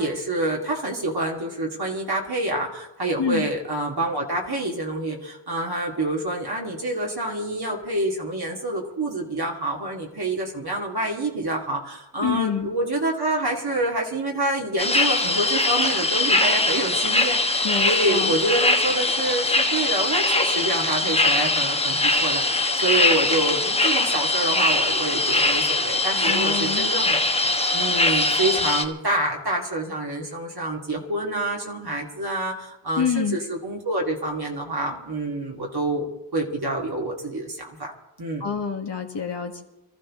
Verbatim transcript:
也是他很喜欢就是穿衣搭配呀，他也嗯。会，呃，帮我搭配一些东西。嗯，还有比如说，啊，你这个上衣要配什么颜色的裤子比较好，或者你配一个什么样的外衣比较好。嗯，嗯。我觉得他还是还是因为他研究了很多这方面的东西，他也很有经验，所以没错。我觉得他说的是是对的，那确实这样搭配起来很很不错的。所以我就这种小事儿的话，我会觉得无所谓。但是如果是真正的，嗯，非常大大事儿，像人生上结婚啊、生孩子啊，呃，甚至嗯。是工作这方面的话，嗯，我都会比较有我自己的想法，嗯。哦，了解了解。